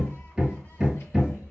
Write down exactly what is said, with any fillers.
(no speech)